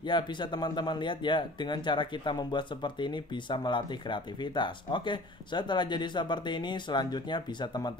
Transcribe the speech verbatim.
Ya bisa teman-teman lihat ya, dengan cara kita membuat seperti ini bisa melatih kreativitas. Oke, setelah jadi seperti ini, selanjutnya bisa teman-teman